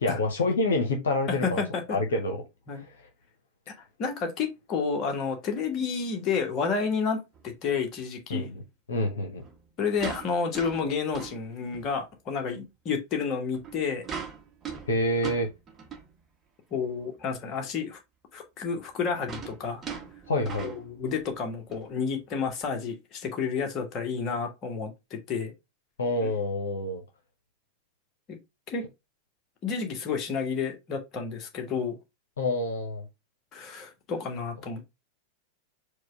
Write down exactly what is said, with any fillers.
いや、もう商品名に引っ張られてるのはちょっとあるけど。はい、いやなんか結構あのテレビで話題になってて一時期、うんうんうん、それであの自分も芸能人がこうなんか言ってるのを見て、へー、こうなんですかね、足ふくふくらはぎとか、はいはい、腕とかもこう握ってマッサージしてくれるやつだったらいいなと思ってて、おー、でけ一時期すごい品切れだったんですけど、おー、どうかなと思っ